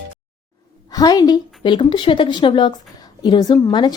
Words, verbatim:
Hi అండి, welcome to Swetha Krishna blogs. ఈరోజు మన